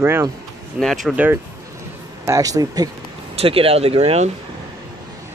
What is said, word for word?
ground, natural dirt. I actually picked, took it out of the ground